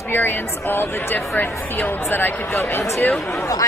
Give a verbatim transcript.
experience all the different fields that I could go into. I